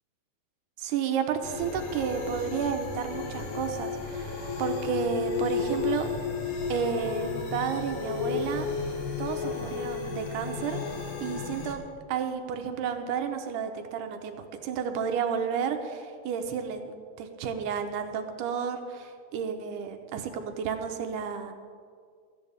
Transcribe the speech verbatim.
Sí, y aparte siento que podría evitar muchas cosas, porque, por ejemplo, eh, mi padre y mi abuela, todos se murieron de cáncer y siento, hay, por ejemplo, a mi padre no se lo detectaron a tiempo, que siento que podría volver y decirle, "Te- che, mira, anda al doctor, eh, así como tirándose la